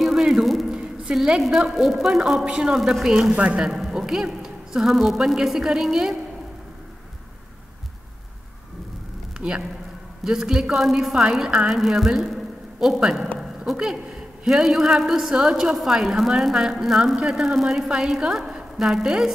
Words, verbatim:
you will do, select the open option of the paint button. Okay, so हम open कैसे करेंगे? Yeah, just click on the file and here will open. Okay, here you have to search your file. हमारा ना, नाम क्या था हमारी file का? That is